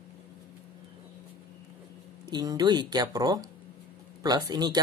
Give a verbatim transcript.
into E cap raw plus ഇനി